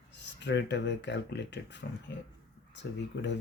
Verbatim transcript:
straight away calculated from here. So we could have